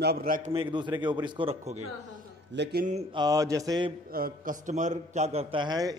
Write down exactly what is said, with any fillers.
आप रैक में एक दूसरे के ऊपर इसको रखोगे। हाँ, हाँ, हाँ। लेकिन आ, जैसे कस्टमर क्या करता है,